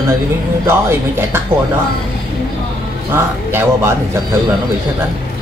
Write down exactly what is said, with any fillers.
Nên cái miếng đó thì mới chạy tắt qua đó. Đó, chạy qua bển thì thật sự là nó bị sét đánh.